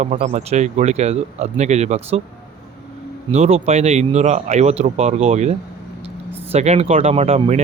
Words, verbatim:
Tomato ಮಚ್ಚೆ ಗೋಳಿಕಾಯದು ಹದಿನೈದು K G box ನೂರು ರೂಪಾಯಿಂದ ಇನ್ನೂರ ಐವತ್ತು ರೂಪಾಯಿವರೆಗೂ ಹೋಗಿದೆ. Second ಕ್ವಾಲ್ tomato medium